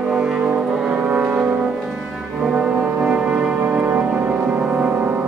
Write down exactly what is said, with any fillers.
(no speech)